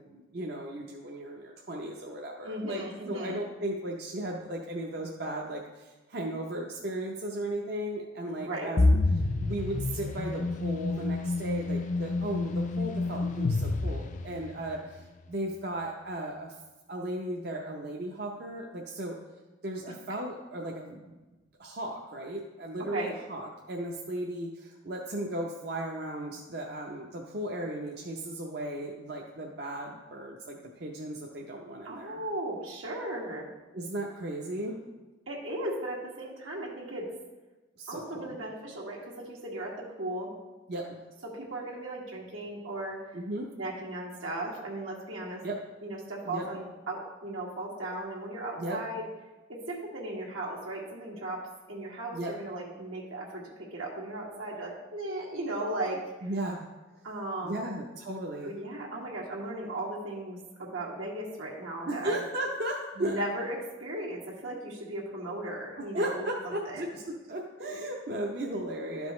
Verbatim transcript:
you know, you do when you're in your twenties or whatever. Mhm, Like, so I mhm. don't think, like, she had, like, any of those bad, like, hangover experiences or anything, and, like, Right. um, we would sit by the pool the next day, like, the oh, the pool, the Fountain Vista pool, and, uh, they've got, uh, a f a lady there, a lady hawker, like, so there's a fountain or, like, a hawk, right? Uh, literally a Okay. hawk, and this lady lets him go fly around the, um, the pool area, and he chases away, like, the bad birds, like the pigeons that they don't want in there. Oh, sure. Isn't that crazy? It is, but at the same time, I think it's So also really cool. beneficial, right? 'Cause like you said, you're at the pool, Yep. so people are gonna be, like, drinking or Mhm. snacking on stuff. I mean, let's be honest, Yep. you know, stuff falls Yep. on out you know, falls down, and when you're Yep. outside, it's different than in your house, right? Something drops in your house, you're Yep. gonna, like, make the effort to pick it up. When you're outside, you're like, "Nah," you know, like Yeah. um, Yeah, but totally. yeah, oh my gosh, I'm learning all the things about Vegas right now that I've never experienced. I feel like you should be a promoter, you know, with something. That'd be hilarious.